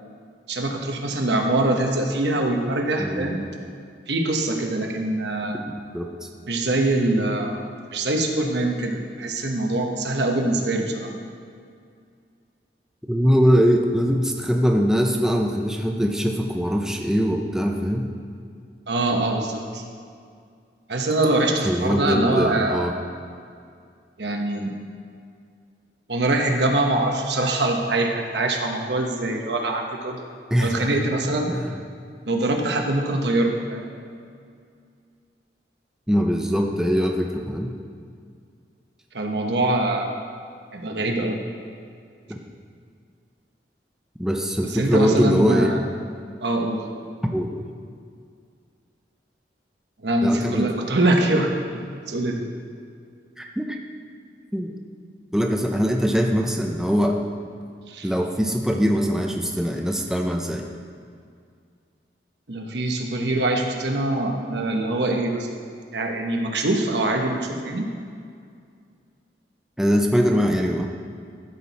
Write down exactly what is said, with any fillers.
شبكة تروح مثلًا لعمارة تلزق فيها ويتمرجح فاهم؟ في قصة كده لكن بالضبط. مش زي ال مش زي سوبرمان كده، باحس الموضوع سهل أوي بالنسبة لي بصراحة. اللي هو بقى ايه لازم تستخبى من الناس بقى وما تخليش حد يكشفك ومعرفش ايه وبتاع فاهم. آه، آه بالضبط. باحس إن أنا لو عِشت في فاللي الحوار هو ده اللي بجد هو اه يعني وأنا رايح الجامعة ما أعرفش بصراحة هي هاتعايش مع الموضوع إزاي، اللي هو أنا عندي قدرة لو اتخانقت مثلًا لو ضربت حد ممكن أطيّره فاهم؟ ما بالظبط هي دي الفكرة فاهم. فالموضوع هيبقى غريب أوي. بس بس أنت الفكرة برضو اللي هو مثلًا ايه آه قُل. قول قول. لأ أنا لا نسيت أقول كمل لك كنت كمل. هاقول لك إيه بس قُل أنت. بقول لك مثلا هل انت شايف مثلا ان هو لو في سوبر هيرو مثلا عايش وسطنا الناس تتعامل معاه ازاي؟ لو في سوبر هيرو عايش وسطنا آآ اللي هو إيه مثلًا؟ يعني مكشوف أو عادي مكشوف يعني؟ يعني زي سبايدر مان يعني اه